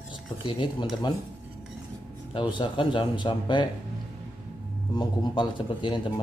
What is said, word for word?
Seperti ini teman-teman. Kita usahakan jangan sampai menggumpal seperti ini teman.